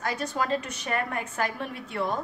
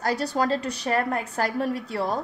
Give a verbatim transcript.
I just wanted to share my excitement with you all.